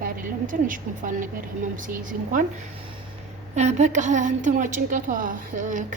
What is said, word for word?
አይደለም ትንሽ ጉንፋን ነገር ህመም ሲይዝ እንኳን በቃ እንትኗ ጭንቀቷ